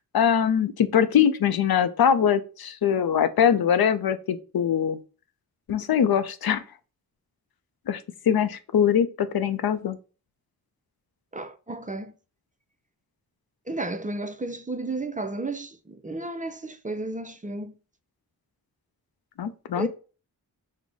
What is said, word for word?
Ahm, tipo artigos, imagina tablets, eh, iPad, whatever, tipo, não sei, gosto. Gosto de ser mais colorido para ter em casa. Ok. Não, eu também gosto de coisas coloridas em casa, mas não nessas coisas, acho eu. Ah, Eh, pronto.